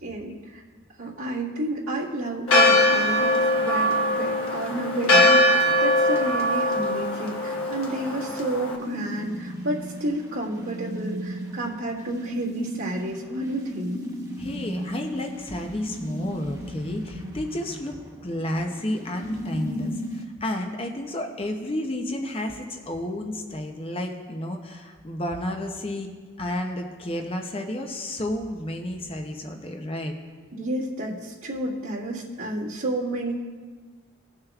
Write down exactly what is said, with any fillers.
Yeah, uh, I think I love uh, animals when pet on a wedding. That's uh, really amazing, and they are so grand but still comfortable compared to heavy sarees. What do you think? Hey, I like saris more, okay? They just look classy and timeless. And I think so every region has its own style. Like, you know, Banarasi and Kerala sari are so many saris out there, right? Yes, that's true. There are uh, so many